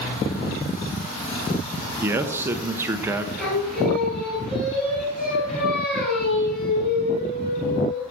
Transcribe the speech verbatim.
Yes, said Mister Jack.